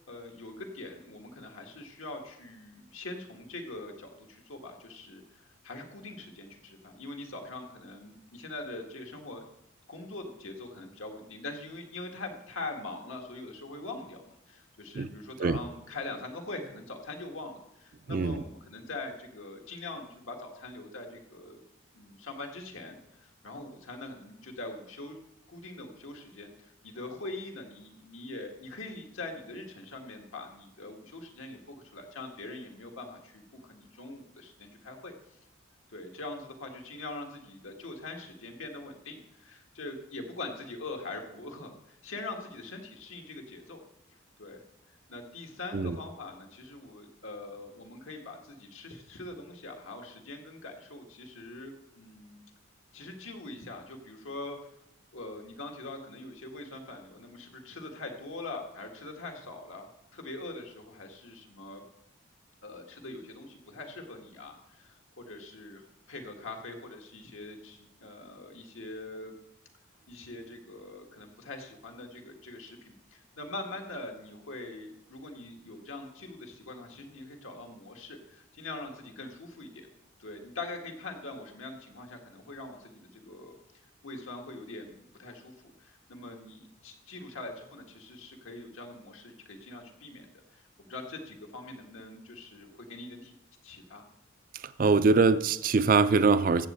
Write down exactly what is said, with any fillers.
呃，有一个点，我们可能还是需要去先从这个角度去做吧，就是还是固定时间去吃饭，因为你早上可能你现在的这个生活工作节奏可能比较稳定，但是因为因为太太忙了，所以有的时候会忘掉的。就是比嗯，如说早对，上开两三个会，可能早餐就忘了。那么我嗯，们可能在这个尽量就把早餐留在这个嗯上班之前，然后午餐呢可能就在午休固定的午休时间。你的会议呢，你你也你可以在你的日程上面把你的午休时间给 book 出来，这样别人也没有办法去 book 你中午的时间去开会。对，这样子的话就尽量让自己的就餐时间变得稳定，这也不管自己饿还是不饿，先让自己的身体适应这个节奏。对，那第三个嗯，方法呢，其实我呃我们可以把自己吃吃的东西啊，还有时间跟感受，其实嗯其实记录一下，就比如说呃你刚刚提到可能有一些胃酸反流，那么是不是吃的太多了，还是吃的太少了？特别饿的时候还是什么呃吃的有些东西不太适合你啊？或者是配合咖啡，或者是一些呃一些一些这个可能不太喜欢的这个这个食品。那慢慢的你会，如果你有这样记录的习惯的话，其实你也可以找到模式，尽量让自己更舒服一点。对你大概可以判断我什么样的情况下可能会让我自己的这个胃酸会有点不太舒服。那么你记录下来之后呢，其实是可以有这样的模式，可以尽量去避免的。我不知道这几个方面能不能就是会给你一点启启发。啊，我觉得启启发非常好，